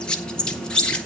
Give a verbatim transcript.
(no speech)